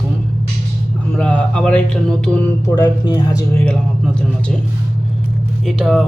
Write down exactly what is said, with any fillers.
আমরা আবার একটা নতুন প্রোডাক্ট নিয়ে হাজির হয়ে গেলাম আপনাদের মাঝে। এটা